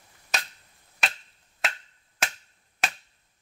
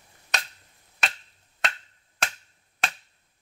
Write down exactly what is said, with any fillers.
(no speech)